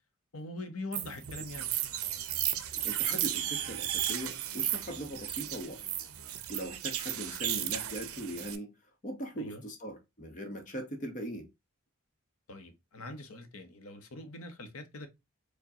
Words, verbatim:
وبيوضّح الكلام يعني. أنت حدد الفكرة الأساسية واشرحها بلغة بسيطة وواضحة، ولو احتاج حد مكمل لهجته يعني وضح له أيوه. باختصار من غير ما تشتت الباقيين. طيب أنا عندي سؤال تاني، لو الفروق بين الخلفيات كده